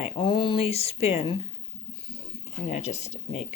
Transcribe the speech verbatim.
I only spin, I'm going to just make